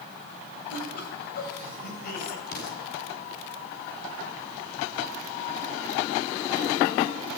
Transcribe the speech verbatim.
(no speech)